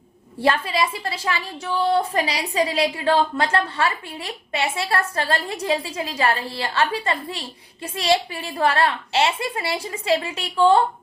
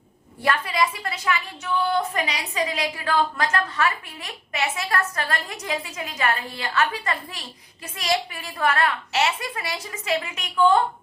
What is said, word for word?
या फिर ऐसी परेशानी जो फाइनेंस से रिलेटेड हो, मतलब हर पीढ़ी पैसे का स्ट्रगल ही झेलती चली जा रही है। अभी तक भी किसी एक पीढ़ी द्वारा ऐसी फाइनेंशियल स्टेबिलिटी को